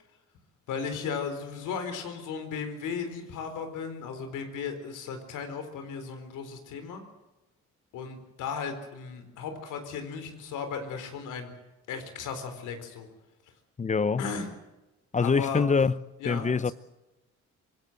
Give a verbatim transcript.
Weil ich ja sowieso eigentlich schon so ein B M W-Liebhaber bin. Also B M W ist seit klein auf bei mir so ein großes Thema. Und da halt im Hauptquartier in München zu arbeiten, wäre schon ein echt krasser Flex so. Jo. Also ich Aber finde, B M W ist ja,